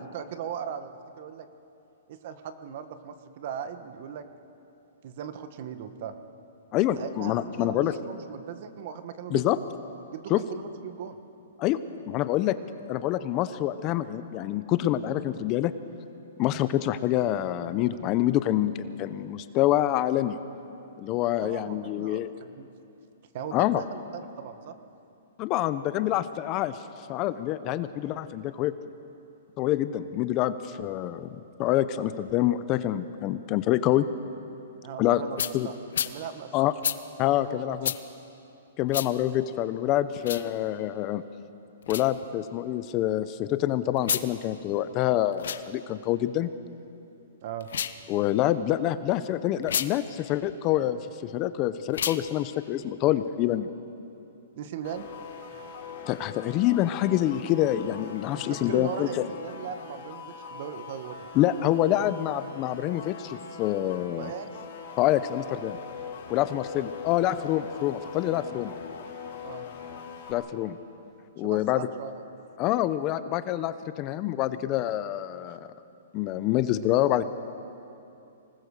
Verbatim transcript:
كده واقرا على بفتكر يقول لك اسال حد النهارده في مصر كده عائد بيقول لك ازاي ما تاخدش ميدو وبتاع. ايوه ما انا ما انا بقول لك مش ملتزم واخد مكانه بالظبط. شوف ايوه ما انا بقول لك انا بقول لك مصر وقتها يعني من كتر ما اللعيبه كانت رجاله مصر ما كانتش محتاجه ميدو، مع ان ميدو كان كان كان مستوى عالمي اللي هو يعني اه طبعا صح طبعا ده كان بيلعب في في على الانديه. لعلمك ميدو لعب في انديه قويه قويه جدا. ميدو لعب في في اياكس امستردام وقتها كان كان كان فريق قوي. بيلعب اه اه كان بيلعب كان بيلعب مع بريفيتش فعلا. ولعب في ولعب في اسمه ايه في, في توتنهام. طبعا توتنهام كانت وقتها فريق كان قوي جدا اه ولعب لا لا لا فرقه ثانيه لا لا في فريق قوي في فريق في فريق قوي بس انا مش فاكر اسمه ايطالي تقريبا. اي سي ميلان تقريبا حاجه زي كده يعني ما اعرفش اسم ده. لا هو لعب مع مع ابراهيموفيتش في في اياكس امستردام ولعب في مارسيليا. اه لعب في روما في روما في ايطاليا لعب في روما لعب في روما وبعد اه وبعد كده لعب في توتنهام وبعد كده ميدلسبرا وبعد